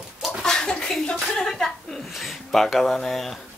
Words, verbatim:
バカだね。